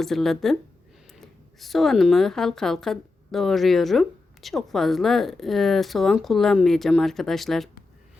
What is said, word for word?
hazırladım. Soğanımı halka halka doğruyorum. Çok fazla e, soğan kullanmayacağım arkadaşlar.